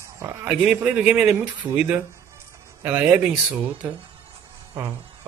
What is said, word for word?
Ó, a gameplay do game ela é muito fluida. Ela é bem solta. Ó,